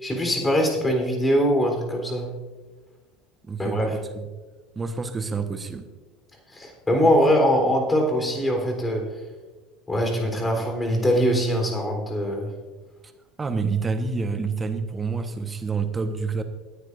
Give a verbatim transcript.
Je sais plus si pareil, c'était pas une vidéo ou un truc comme ça. Ok, Mais bah bref. écoute, moi je pense que c'est impossible. Bah, moi, en vrai, en, en top aussi, en fait, euh, ouais, je te mettrais la France, mais l'Italie aussi, hein, ça rentre. euh, Ah, mais l'Italie, euh, l'Italie pour moi c'est aussi dans le top du classement.